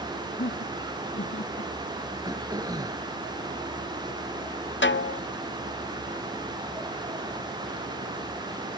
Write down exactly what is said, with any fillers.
(no speech)